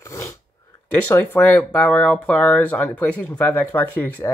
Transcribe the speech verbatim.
Additionally, forty-eight Battle Royale players on the PlayStation five, Xbox Series